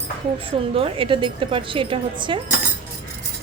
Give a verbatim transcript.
খুব সুন্দর। এটা দেখতে পাচ্ছি, এটা হচ্ছে